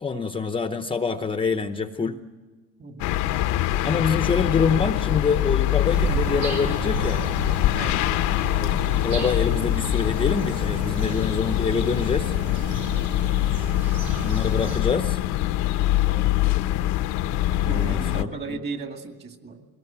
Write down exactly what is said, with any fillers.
Ondan sonra zaten sabaha kadar eğlence full. Hı hı. Ama bizim şöyle bir durum var. Şimdi e, yukarıdayken hediyeler verilecek ya. Klaba elimizde bir sürü hediyeyle mi getireceğiz? Biz mecburen zaman eve döneceğiz. Bunları bırakacağız. O kadar hediyeyle nasıl gideceğiz?